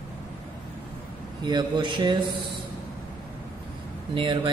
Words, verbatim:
Here bushes, nearby